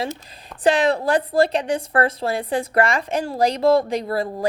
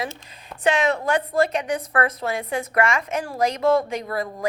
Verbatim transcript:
So let's look at this first one. It says graph and label the relationship